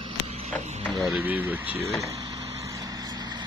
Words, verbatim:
गरीबी बच्ची है।